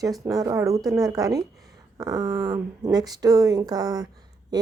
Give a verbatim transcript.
చేస్తున్నారు, అడుగుతున్నారు. కానీ నెక్స్ట్ ఇంకా